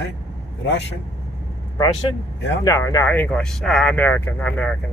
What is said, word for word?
Russian? Russian? Yeah. No, no, English. Uh, American, American.